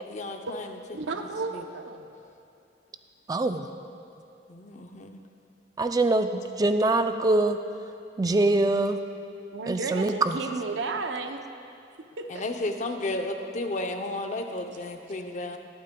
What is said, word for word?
beyond climate change. Oh. Mm-hmm. I just know Janotica, Jill, and Samika. And they say some girls up the way and all that folks ain't pretty down.